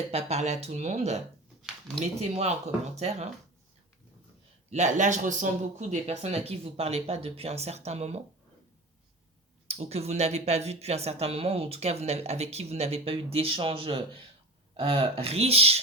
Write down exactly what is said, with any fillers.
pas parler à tout le monde, mettez-moi en commentaire. Hein. Là, là, je ressens beaucoup des personnes à qui vous ne parlez pas depuis un certain moment, ou que vous n'avez pas vu depuis un certain moment, ou en tout cas vous avec qui vous n'avez pas eu d'échange euh, riche,